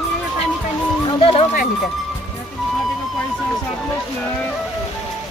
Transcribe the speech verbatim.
पाणी पाणी आउँदैन हौ पानी त